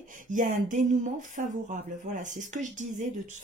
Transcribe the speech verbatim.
il y a un dénouement favorable. Voilà, c'est ce que je disais. De toute